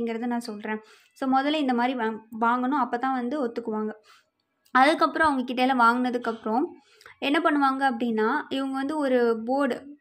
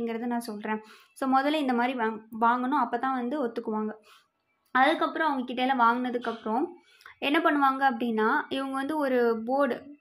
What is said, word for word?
அப்படிங்கிறத நான் சொல்கிறேன். ஸோ முதல்ல இந்த மாதிரி வா வாங்கணும் அப்போ தான் வந்து ஒத்துக்குவாங்க. அதுக்கப்புறம் அவங்கக்கிட்டேலாம் வாங்கினதுக்கப்புறம் என்ன பண்ணுவாங்க அப்படின்னா, இவங்க வந்து ஒரு போர்டு